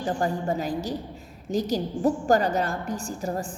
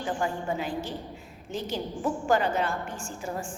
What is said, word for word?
दफ़ा ही बनाएंगे, लेकिन बुक पर अगर आप इसी तरह